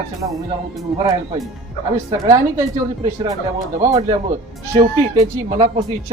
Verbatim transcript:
पक्षाला उमेदवार म्हणून तुम्ही उभं राहायला पाहिजे. आम्ही सगळ्यांनी त्यांच्यावरती प्रेशर आणल्यामुळं, दबाव आणल्यामुळं शेवटी त्यांची मनापासून इच्छा